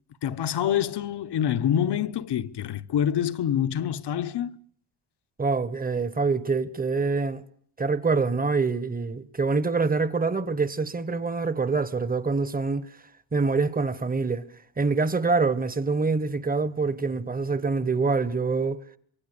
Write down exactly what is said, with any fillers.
¿Te ha pasado esto en algún momento que, que recuerdes con mucha nostalgia? Wow, eh, Fabio, qué, qué, qué recuerdos, ¿no? Y, y qué bonito que lo estés recordando porque eso siempre es bueno recordar, sobre todo cuando son memorias con la familia. En mi caso, claro, me siento muy identificado porque me pasa exactamente igual. Yo